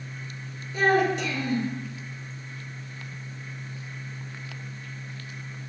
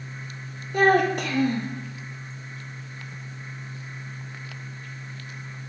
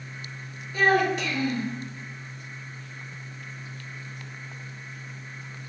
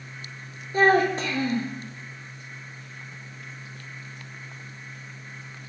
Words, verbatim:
No time.